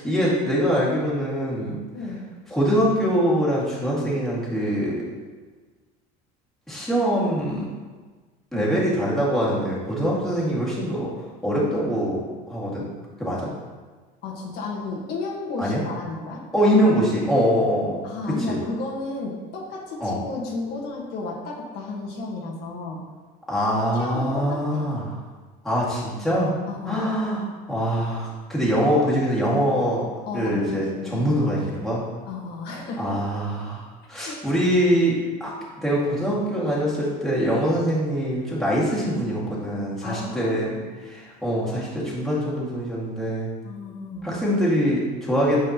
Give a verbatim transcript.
이게 내가 알기로는 응. 고등학교랑 중학생이랑 그 시험 레벨이 다르다고 하는데 고등학생이 훨씬 더 어렵다고 하거든. 그게 맞아? 아 진짜? 아니 뭐 임용고시 아니야? 말하는 거야? 어 임용고시. 어어어. 아 아니야 그치. 그거는 똑같이 치고 어. 중고등학교 왔다 갔다 하는 시험이라서 시험은 똑같아. 아, 아 진짜? 어. 와, 근데 영어 그중에서 영어를 어. 이제 전문으로 가르치는 거야? 어. 아, 우리 학- 내가 고등학교 다녔을 때 영어 선생님 좀 나이 있으신 분이었거든. 아. 사십 대, 어, 사십 대 중반 정도 분이셨는데 음. 학생들이 좋아하겠